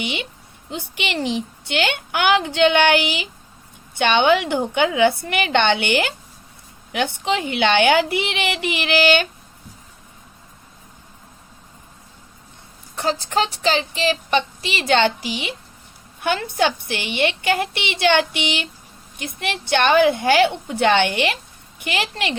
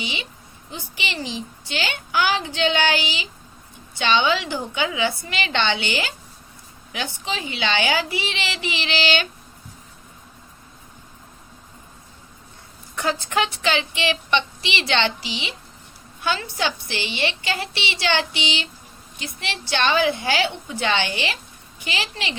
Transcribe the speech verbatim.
उसके नीचे आग जलाई। चावल धोकर रस में डाले, रस को हिलाया धीरे धीरे। खच-खच करके पकती जाती, हम सबसे ये कहती जाती, किसने चावल है उपजाए, खेत में